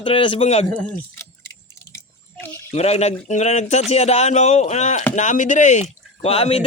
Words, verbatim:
Try na si Bangag. Murag nag murag nagtat siya daan ba o na naami dire. Ko ami